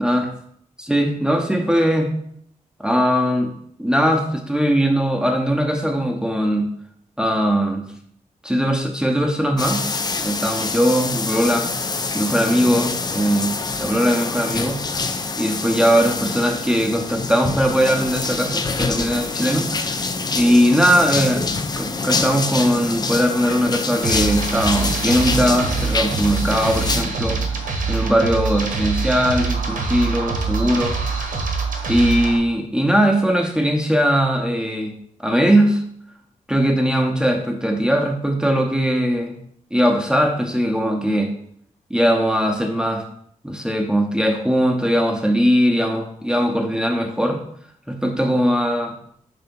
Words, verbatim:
Ah, sí, no, sí fue. ah, nada, estuve viviendo, arrendé una casa como con ah, siete, perso- siete personas más. Estábamos yo, mi polola, mi mejor amigo, eh, la polola de mi mejor amigo, y después ya otras personas que contactamos para poder arrendar esa casa, que también es chileno. Y nada, eh, casamos con poder arrendar una casa que estaba bien ubicada, cerca de un supermercado, por ejemplo, en un barrio residencial, tranquilo, seguro. Y, y nada, fue una experiencia eh, a medias. Creo que tenía muchas expectativas respecto a lo que iba a pasar. Pensé que como que íbamos a hacer más, no sé, como actividades juntos, íbamos a salir, íbamos, íbamos a coordinar mejor respecto como a